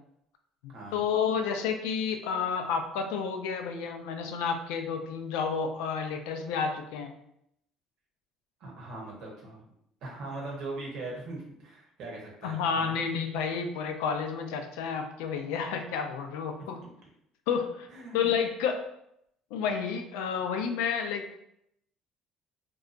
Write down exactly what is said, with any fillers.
हाँ। तो जैसे कि अ, आपका तो हो गया है भैया, मैंने सुना आपके दो तीन जॉब लेटर्स भी आ चुके हैं। हाँ मतलब, हाँ मतलब जो भी खैर क्या कह सकते हैं हाँ हाँ। नहीं नहीं भाई, पूरे कॉलेज में चर्चा है आपके भैया क्या बोल रहे हो तो तो लाइक वही अ, वही मैं लाइक